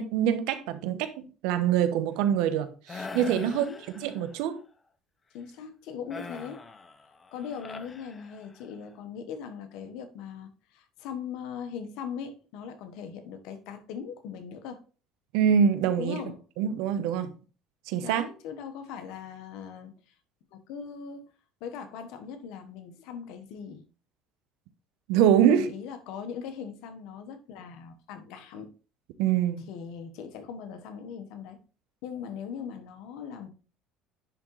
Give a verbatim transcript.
nhân cách và tính cách làm người của một con người được. Như thế nó hơi phiến diện một chút. Chính xác, chị cũng như thế. Có điều là như này này, chị còn nghĩ rằng là cái việc mà xăm uh, hình xăm ấy nó lại còn thể hiện được cái cá tính của mình nữa cơ. Ừ, đồng đúng ý. Không? Đúng, đúng rồi, đúng rồi. Chính xác. Đấy, chứ đâu có phải là, là cứ với cả quan trọng nhất là mình xăm cái gì. Đúng. Ý là có những cái hình xăm nó rất là phản cảm. Ừ. Thì chị sẽ không bao giờ xăm những cái hình xăm đấy. Nhưng mà nếu như mà nó làm